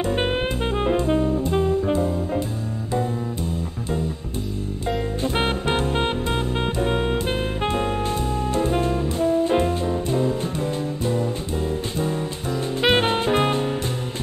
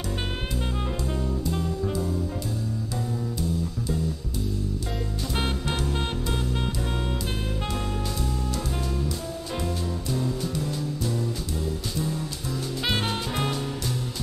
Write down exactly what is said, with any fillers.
(no speech)